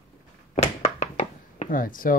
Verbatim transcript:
All right, so